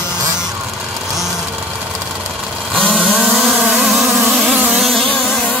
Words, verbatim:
(no speech)